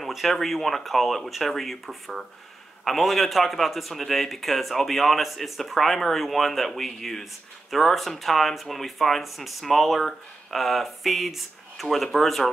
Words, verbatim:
whichever you want to call it, whichever you prefer. I'm only going to talk about this one today because I'll be honest, it's the primary one that we use. There are some times when we find some smaller uh, feeds to where the birds are